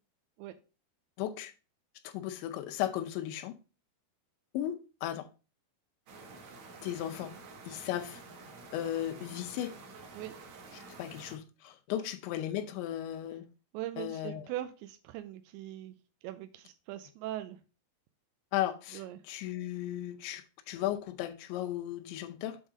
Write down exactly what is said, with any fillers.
Ouais. Donc, je te propose ça co ça comme solution ou attends, tes enfants, ils savent, heu, visser. Oui. C'est pas quelque chose donc tu pourrais les mettre, heu Ouais, mais j'ai heu peur qu'ils se prennent qu'ils ah beh, qu'ils se fassent mal. Alors, Ouais. tu tu tu vas au contact, tu vas au disjoncteur?